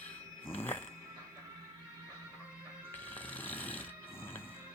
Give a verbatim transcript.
(no speech)